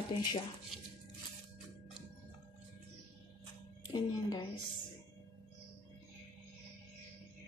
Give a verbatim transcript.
natin siya. Ganyan guys.